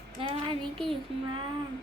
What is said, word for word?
แล้วอันนี้ก็อยู่ข้างล่าง